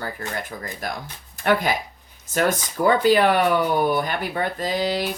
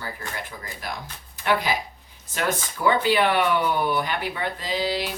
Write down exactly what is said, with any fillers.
Mercury retrograde, though. Okay, so Scorpio, happy birthday